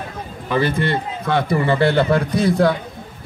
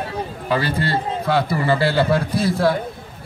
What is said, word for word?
Avete fatto una bella partita.